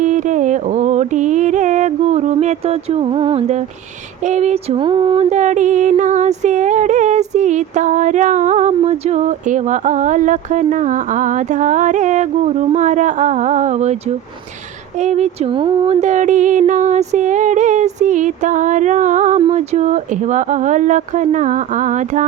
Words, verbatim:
રે ઓઢી રે ગુરુ મેં તો ચૂંદ એવી ચૂંદડીના શેડે સીતારામ જો એવા અલખના આધારે ગુરુ મારા આવજો એવી ચૂંદડીના શેડે સીતારામ જો એવા અલખના આધાર